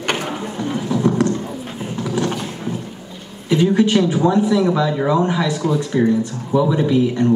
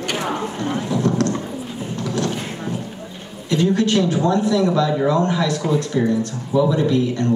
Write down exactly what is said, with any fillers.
If you could change one thing about your own high school experience, what would it be and